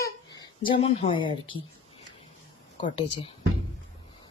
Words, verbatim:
যেমন হয় আর কি কটেজে।